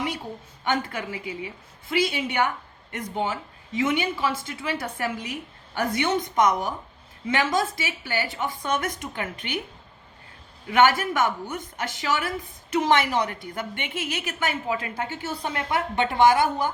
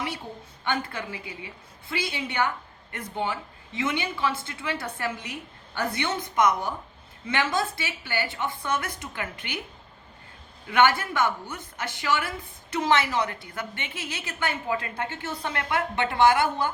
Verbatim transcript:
को अंत करने के लिए free India is born, union constituent assembly assumes power, members take pledge of service to country, Rajan बाबू's assurance to minorities। अब देखिए ये कितना इंपॉर्टेंट था, क्योंकि उस समय पर बंटवारा हुआ,